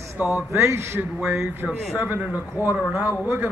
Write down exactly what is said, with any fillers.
starvation wage of seven and a quarter an hour. We're going